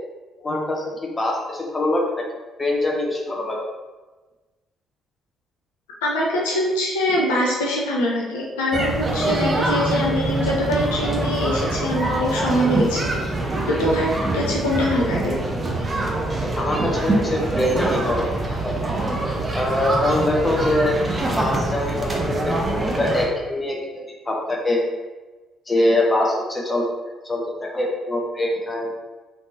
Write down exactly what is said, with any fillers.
তোমার কাছে কি বাস বেশি ভালো লাগে নাকি ট্রেন জার্নি বেশি ভালো লাগে? আমার কাছে হচ্ছে বাস বেশি ভালো লাগে, কারণ হচ্ছে দেখা যায় যে আমি যতবার ট্রেন দিয়ে এসেছি আমার সময় লেগেছে। তো তোমার কাছে কোনটা ভালো লাগে? আমার কাছে হচ্ছে ট্রেন জার্নি ভালো লাগে। কারণ দেখো যে বাস জার্নি একটা একঘেয়েমি একঘেয়েমি ভাব থাকে, যে বাস হচ্ছে চলতে চলতে থাকে, কোনো ব্রেক নাই,